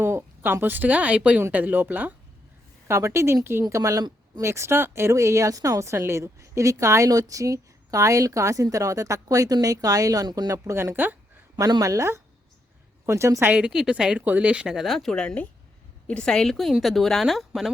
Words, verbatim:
కాంపోస్ట్గా అయిపోయి ఉంటుంది లోపల. కాబట్టి దీనికి ఇంకా మళ్ళీ ఎక్స్ట్రా ఎరువు వేయాల్సిన అవసరం లేదు. ఇది కాయలు వచ్చి కాయలు కాసిన తర్వాత తక్కువ అవుతున్నాయి కాయలు అనుకున్నప్పుడు కనుక మనం మళ్ళీ కొంచెం సైడ్కి ఇటు సైడ్కి వదిలేసిన కదా చూడండి, ఇటు సైడ్కు ఇంత దూరాన మనం